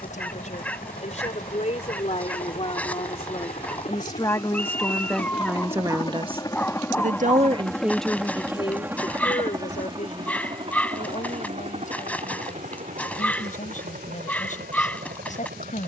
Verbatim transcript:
temperature. They shed a blaze of light on the wild lava slope and the straggling storm-bent pines around us. The duller and fainter we became, the clearer was our vision. There were only a momentary glimpses, no conjunction to let it push it. Such pain